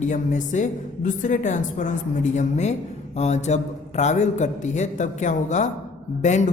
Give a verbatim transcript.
medium में से दूसरे ट्रांसफरेंस मीडियम में जब ट्रैवल करती है तब क्या होगा, बेंड